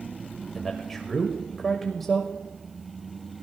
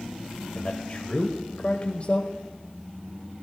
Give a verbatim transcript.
Can that be true? He cried to himself.